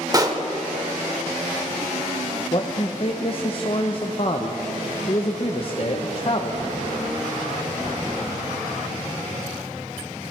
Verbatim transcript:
What completeness and soreness of body. He was a good estate of travel.